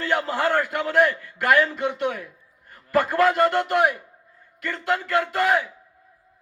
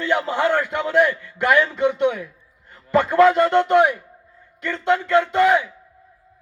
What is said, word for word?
या महाराष्ट्रामध्ये गायन करतोय, पकवाज वाजवतोय, कीर्तन करतोय,